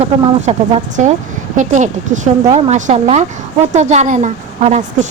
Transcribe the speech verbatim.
ছোট মামার সাথে যাচ্ছে হেঁটে হেঁটে, কি সুন্দর মাশাআল্লাহ। ও তো জানে না ওর আজকে